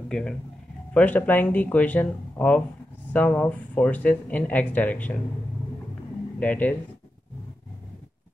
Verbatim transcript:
given. First, applying the equation of sum of forces in x direction, that is